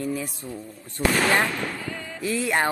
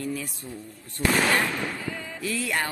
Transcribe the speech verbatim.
Tiene su, su vida y ahora